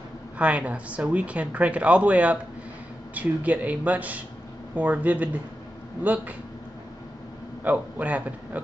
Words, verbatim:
high enough. So we can crank it all the way up to get a much more vivid look. Oh, what happened? Okay.